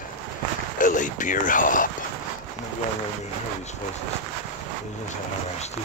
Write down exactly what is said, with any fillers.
L A Beer Hop. I'm going over and hear these places. This is how I